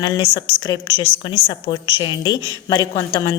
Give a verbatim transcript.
ఛానల్ని సబ్స్క్రైబ్ చేసుకొని సపోర్ట్ చేయండి. మరి కొంతమంది